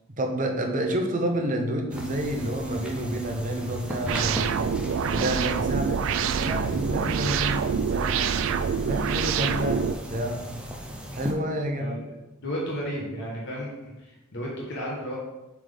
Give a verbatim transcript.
طب ب شُفت طب ال الduetto إزاي اللي هو ما بينه وبين أنغام اللي هو بتاع حلوة يا جميل. آه، duetto غريب يعني فاهم، duetto كده عارف اللي هو